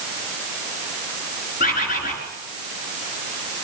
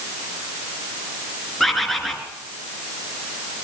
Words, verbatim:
(no speech)